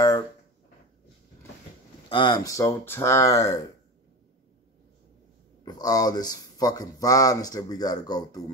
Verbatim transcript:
I'm so tired of all this fucking violence that we gotta go through,